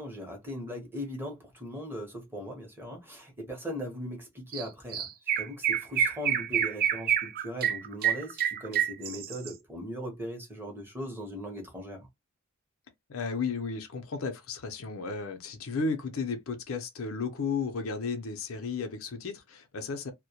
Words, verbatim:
J'ai raté une blague évidente pour tout le monde, heu, sauf pour moi bien sûr, hein, et personne n'a voulu m'expliquer après, hein. Je t'avoue que c'est frustrant de louper des références culturelles, donc je me demandais si tu connaissais des méthodes pour mieux repérer ce genre de choses dans une langue étrangère? Heu, oui, oui, je comprends ta frustration. Heu, si tu veux écouter des podcasts locaux ou regarder des séries avec sous-titres, bah, ça ça